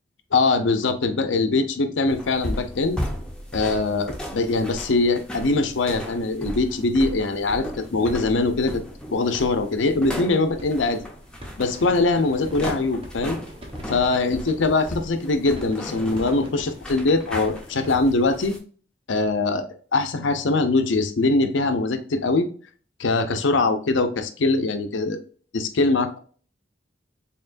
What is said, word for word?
اه بالظبط، الب- البي اتش بي بتعمل فعلا باك اند. آه ب- يعني بس هي قديمه شويه، فاهم؟ البي اتش بي دي يعني عارف كانت موجوده زمان وكده، كانت واخده شهره وكده. هي الاثنين بيعملوا باك اند عادي، بس كل واحده لها مميزات ولها عيوب، فاهم؟ فالفكره بقى في تفاصيل كتير جدا، بس من غير ما نخش في التفاصيل ديت، هو بشكل عام دلوقتي آه احسن حاجه اسمها النوت جي اس، لان فيها مميزات كتير قوي، ك- كسرعه وكده، وكسكيل يعني، كسكيل معاك.